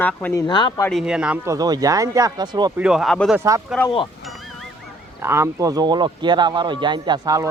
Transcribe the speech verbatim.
નાખવાની ના પાડી છે ને આમ તો જો જાય ને ત્યાં કચરો પીડ્યો આ બધો સાફ કરાવો આમ તો જો ઓલો કેરા વાળો જાય ત્યાં સાલો